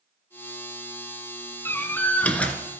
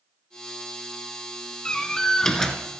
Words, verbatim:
(no speech)